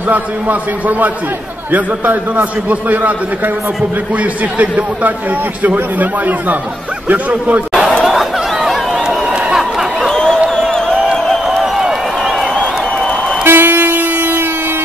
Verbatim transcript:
Масової інформації. Я звертаюся до нашої обласної ради, нехай вона опублікує всіх тих депутатів, яких сьогодні немає з нами. Якщо в когось...